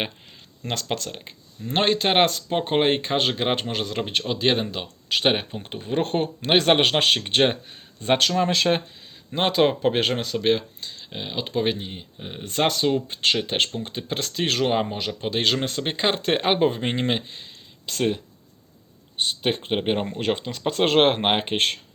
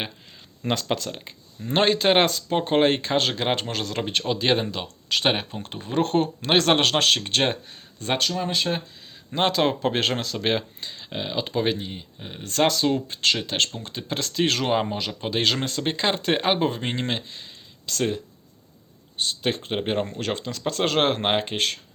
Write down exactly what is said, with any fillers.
na spacerek. No i teraz po kolei każdy gracz może zrobić od jeden do czterech punktów w ruchu. No i w zależności gdzie zatrzymamy się, no to pobierzemy sobie odpowiedni zasób, czy też punkty prestiżu, a może podejrzymy sobie karty, albo wymienimy psy z tych, które biorą udział w tym spacerze, na jakieś